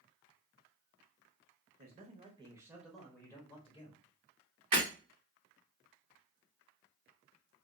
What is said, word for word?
There's nothing like being shoved along when you don't want to go.